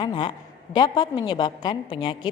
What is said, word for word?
anak dapat menyebabkan penyakit